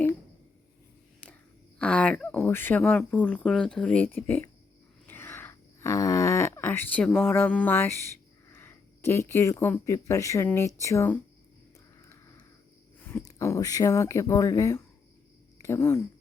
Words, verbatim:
আর অবশ্যই আমার ভুলগুলো ধরিয়ে দিবে। আসছে মহরম মাস, কে কীরকম প্রিপারেশন নিচ্ছ অবশ্যই আমাকে বলবে, কেমন?